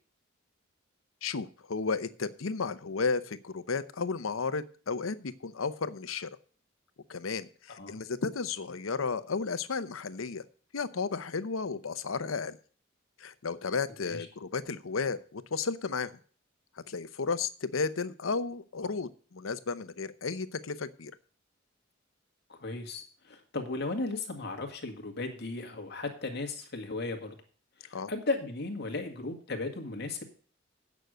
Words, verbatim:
شوف، هو التبديل مع الهواة في الجروبات أو المعارض أوقات بيكون أوفر من الشراء. وكمان أها. المزادات الصغيرة أو الأسواق المحلية فيها طابع حلوة وبأسعار أقل. لو تابعت ماشي. جروبات الهواة وتواصلت معاهم هتلاقي فرص تبادل أو عروض مناسبة من غير أي تكلفة كبيرة. كويس. طب ولو أنا لسه ما أعرفش الجروبات دي أو حتى ناس في الهواية برضه، آه أبدأ منين وألاقي جروب تبادل مناسب؟